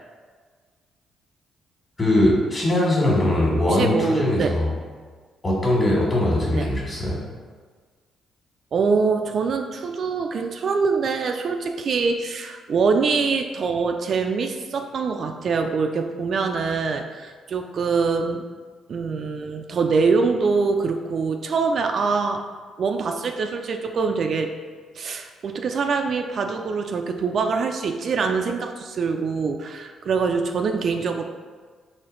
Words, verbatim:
그 신의 한 수는 그러면 원, 투 시부, 네. 중에서 어떤 게 어떤 거가 더 네. 재밌으셨어요? 어, 저는 투도 괜찮았는데, 솔직히 원이 더 재밌었던 것 같아요. 뭐 이렇게 보면은 조금, 음, 더 내용도 그렇고, 처음에, 아, 원 봤을 때 솔직히 조금 되게, 어떻게 사람이 바둑으로 저렇게 도박을 할 수 있지라는 생각도 들고, 그래가지고 저는 개인적으로